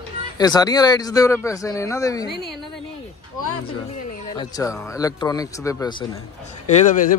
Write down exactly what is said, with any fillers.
ਇਹ ਸਾਰੀਆਂ ਰਾਈਡਸ ਦੇ ਉਰੇ ਪੈਸੇ ਨੇ ਇਹਨਾਂ ਦੇ ਵੀ? ਨਹੀਂ ਨਹੀਂ ਇਹਨਾਂ ਦੇ ਨਹੀਂ ਹੈਗੇ, ਉਹ ਆ ਬਿਜਲੀ ਵਾਲੇ ਦੇ। ਅੱਛਾ, ਇਲੈਕਟ੍ਰੋਨਿਕਸ ਦੇ ਪੈਸੇ ਨੇ। ਇਹ ਤਾਂ ਵੈਸੇ